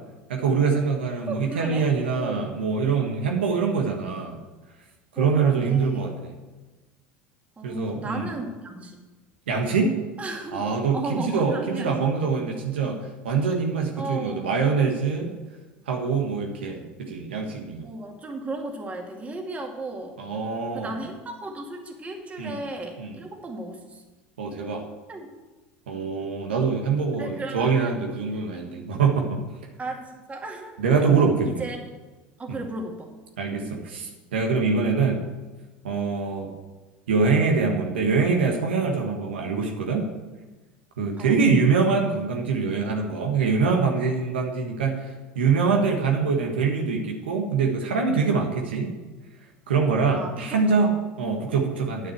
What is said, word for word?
약간 우리가 생각하는 뭐 이탈리안이나 뭐 이런 햄버거 이런 거잖아. 어, 그러면은 좀 힘들 것 같아. 어, 그래서 음. 나는 양식. 양식? 아, 너 김치도 어, 김치도 안 양식. 먹는다고 했는데 진짜 완전 입맛이 그쪽인 거다. 어, 마요네즈 하고 뭐 이렇게 그치 양식이. 어, 좀 그런 거 좋아해. 되게 헤비하고. 그 나는 어, 햄버거도 솔직히 음, 일주일에 음. 일곱 번 먹을 수 있어. 어 대박. 어 나도 그래, 햄버거 좋아하긴 하는데 그 그러면은, 정도는 아닌데. 아, 진짜? 내가 또 물어볼게 좀. 이제, 어, 그래, 음, 물어봐봐. 알겠어. 내가 그럼 이번에는 어 여행에 대한 건데 여행에 대한 성향을 좀 한번 알고 싶거든. 그 어, 되게 유명한 관광지를 여행하는 거. 그러니까 유명한 관광지- 관광지니까 유명한 데를 가는 거에 대한 밸류도 있겠고, 근데 그 사람이 되게 많겠지. 그런 거랑 아, 한적, 북적북적. 어, 북적북적한 데.